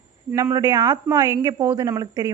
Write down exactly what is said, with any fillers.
நம்மளுடைய ஆத்மா எங்கே போகுது நம்மளுக்கு தெரியும்.